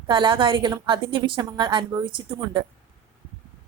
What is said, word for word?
കലാകാരികളും അതിൻ്റെ വിഷമങ്ങൾ അനുഭവിച്ചിട്ടുമുണ്ട്.